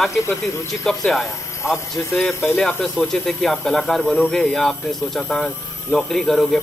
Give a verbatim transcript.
के प्रति रुचि कब से आया? आप जैसे पहले आपने सोचे थे कि आप कलाकार बनोगे या आपने सोचा था नौकरी करोगे?